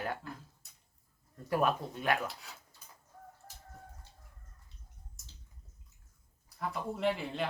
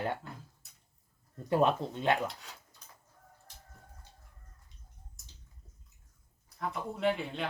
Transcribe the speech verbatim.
แล้วตัวปลูกใหญ่ว่ะถ้าเขาปลูกได้เดี๋ยวแล้ว